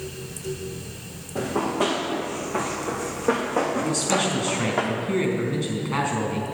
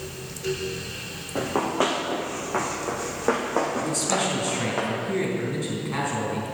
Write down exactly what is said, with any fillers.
With special restraint for hearing prevention casualty.